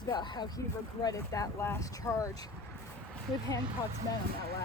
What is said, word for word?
about how he regretted that last charge with Hancock's men on that last